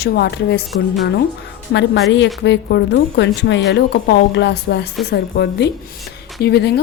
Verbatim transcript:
Water వేసుకుంటున్నాను. మరి మరీ ఎక్కువ వేయకూడదు, కొంచెం వేయాలి. ఒక పావు గ్లాస్ వేస్తే సరిపోద్ది. ఈ విధంగా